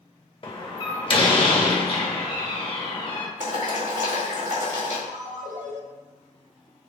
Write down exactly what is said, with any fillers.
(no speech)